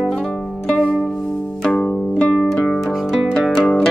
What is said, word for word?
(no speech)